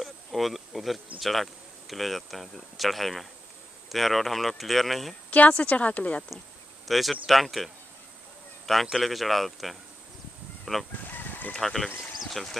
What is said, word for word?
उधर चढ़ा के ले जाते हैं चढ़ाई में, तो यहाँ रोड हम लोग क्लियर नहीं है। क्या से चढ़ा के ले जाते हैं? तो ऐसे टांग के टांग के लेके चढ़ा देते हैं, अपना उठा के लेके चलते हैं।